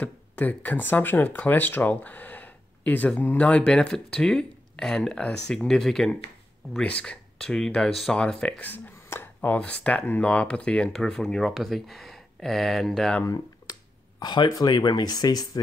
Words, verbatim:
the, the consumption of cholesterol is of no benefit to you and a significant risk to those side effects of statin myopathy and peripheral neuropathy. And um, hopefully when we cease the